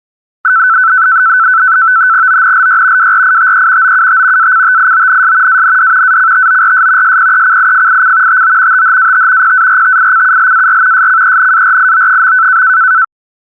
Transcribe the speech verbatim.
(no speech)